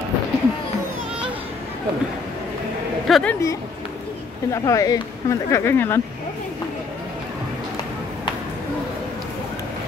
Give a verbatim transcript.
Dah tadi. Dia nak bawa eh. Memang tak kat kangen lan.